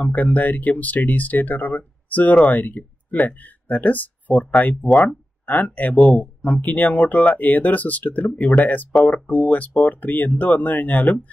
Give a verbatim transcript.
നമുക്ക് എന്തായിരിക്കും steady state error zero ആയിരിക്കും അല്ലേ. That is four type one and above. നമുക്കിനി അങ്ങോട്ടുള്ള ഏതൊരു സിസ്റ്റത്തിലും ഇവിടെ S power to S power three എന്ത് വന്നു കഴിഞ്ഞാലും